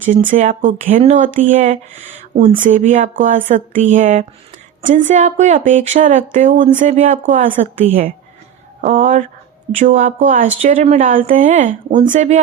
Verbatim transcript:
जिनसे आपको घिन होती है उनसे भी आपको आ सकती है, जिनसे आप कोई अपेक्षा रखते हो उनसे भी आपको आ सकती है, और जो आपको आश्चर्य में डालते हैं उनसे भी